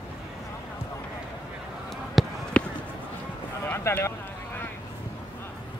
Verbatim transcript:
Levanta, levanta.